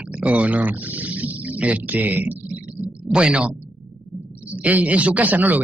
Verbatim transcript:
Oh, no. Este, bueno, en, en su casa no lo